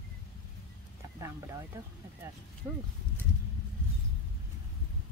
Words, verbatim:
จับดำไปได้ตัว